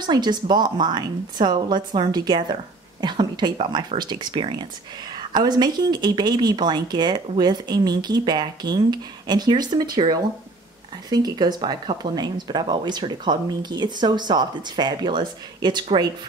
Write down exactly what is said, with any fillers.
personally just bought mine, so let's learn together. And let me tell you about my first experience. I was making a baby blanket with a minky backing, and here's the material. I think it goes by a couple names, but I've always heard it called minky. It's so soft, it's fabulous. It's great